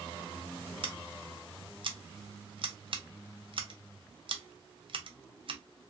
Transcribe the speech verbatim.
(no speech)